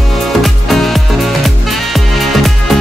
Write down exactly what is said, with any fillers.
(no speech)